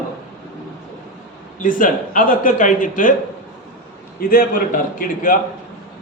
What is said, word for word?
Listen. അതൊക്കെ കഴിഞ്ഞിട്ട് ഇതേപോലെ ടർക്കി എടുക്കുക.